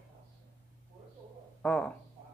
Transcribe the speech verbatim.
Ó.